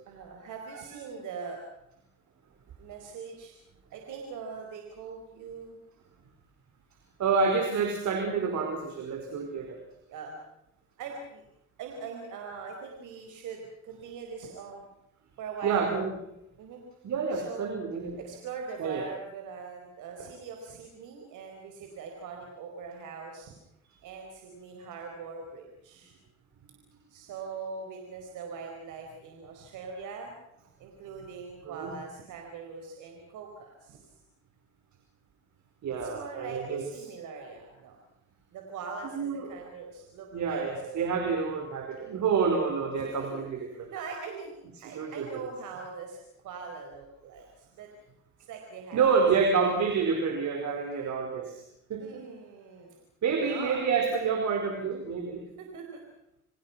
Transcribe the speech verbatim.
Uh, have you seen the message? I think uh, they called you. Uh, I guess let's continue the conversation. Let's do it later. Uh, I'm, I'm, I'm, uh, I think we should continue this um for a while. Yeah, hmm yeah, yeah. So, Certainly, we can. explore the Yeah, yeah. vibrant uh, city of Sydney and visit the iconic Opera House and Sydney Harbour Bridge. So, witness the wildlife in Australia, including koalas, kangaroos, and koalas. It's Yeah, more like I a guess. similar, yeah, no. The koalas and the kangaroos look Yeah, very yeah. They have their similar. own habit. No, no, no. They are completely different. No, I, I mean, It's I, I totally know different. how the s- koala look like, but it's like they have No, they are this. completely different. You are having a wrong guess. Hmm, Maybe, maybe no. as per your point of view, maybe.